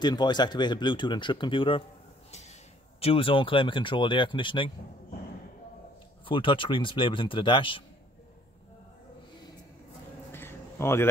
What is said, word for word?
In voice activated Bluetooth and trip computer, dual zone climate controlled air conditioning, full touchscreen display built into the dash. All the